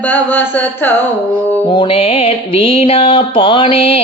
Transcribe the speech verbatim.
பவசதோ Munir Veena பாணே